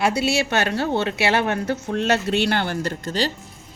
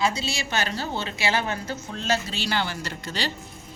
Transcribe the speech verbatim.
அதுலேயே பாருங்கள் ஒரு கிளை வந்து ஃபுல்லாக க்ரீனாக வந்திருக்குது.